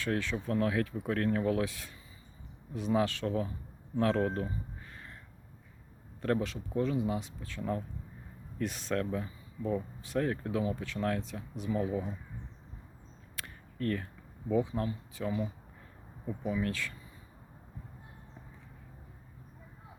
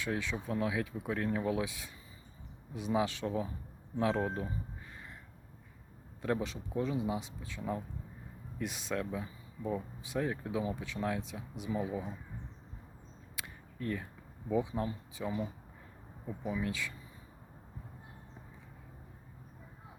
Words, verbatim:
і щоб воно геть викорінювалось з нашого народу. Треба, щоб кожен з нас починав із себе, бо все, як відомо, починається з малого. І Бог нам цьому у поміч.